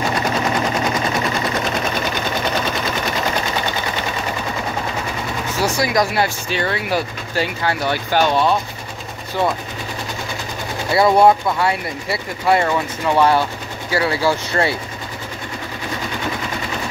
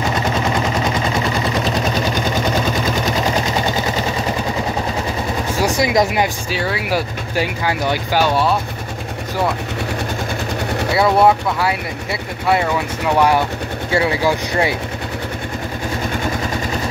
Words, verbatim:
So this thing doesn't have steering. The thing kind of like fell off. So I gotta walk behind it and kick the tire once in a while, get it to go straight.